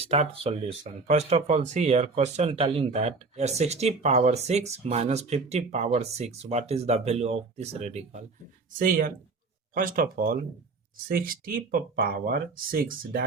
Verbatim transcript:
start solution. First of all, see here question telling that here sixty power six minus fifty power six. What is the value of this radical? See here, first of all, sixty power six, that